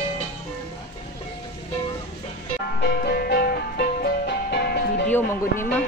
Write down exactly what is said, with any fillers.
Video manggod ni ma.